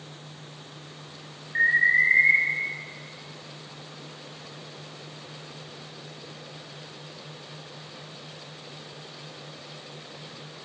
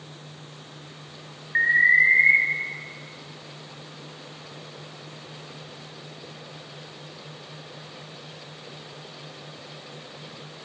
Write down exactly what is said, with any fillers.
(no speech)